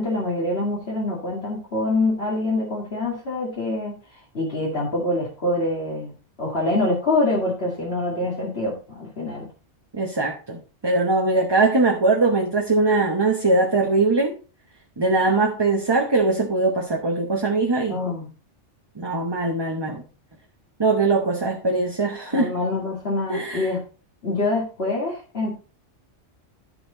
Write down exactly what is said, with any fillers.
la mayoría de las mujeres no cuentan con alguien de confianza que, y que tampoco les cobre, ojalá y no les cobre, porque si no, no tiene sentido al final. Exacto, pero no, mira, cada vez que me acuerdo me entra así una, una ansiedad terrible de nada más pensar que le hubiese podido pasar cualquier cosa a mi hija y Oh, no, mal, mal, mal. No, qué loco esa experiencia. normal, no pasa nada. Y des- yo después, en